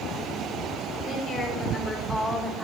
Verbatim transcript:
In here, the number twelve.